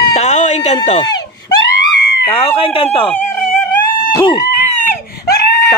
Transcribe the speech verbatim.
Tao o Encanto? Tao ka Encanto? Puh!